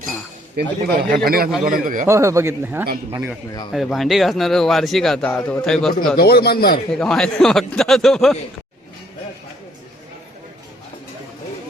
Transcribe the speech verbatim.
बघितलं हा भांडी घासणार वार्षिक आता तो थंय बसतो बघता तो